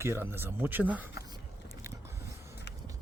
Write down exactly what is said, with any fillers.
шкіра не замучена.